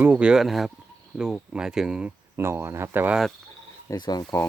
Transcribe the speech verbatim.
ลูกเยอะนะครับลูกหมายถึงหน่อนะครับแต่ว่าในส่วนของ